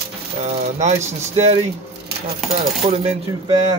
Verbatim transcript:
uh, nice and steady. Not trying to put them in too fast.